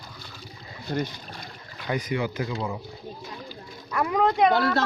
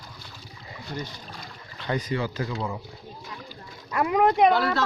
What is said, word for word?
খাইছি ওর থেকে বড়।